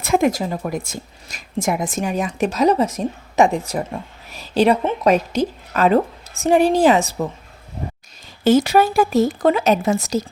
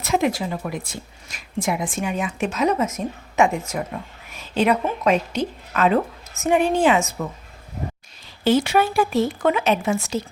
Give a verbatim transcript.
বাচ্চাদের জন্য করেছি, যারা সিনারি আঁকতে ভালোবাসেন তাদের জন্য। এরকম কয়েকটি আরও সিনারি নিয়ে আসবো। এই ড্রয়িংটাতে কোনো অ্যাডভান্স টেকনিক